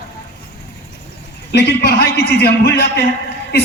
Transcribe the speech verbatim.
लेकिन पढ़ाई की चीजें हम भूल जाते हैं।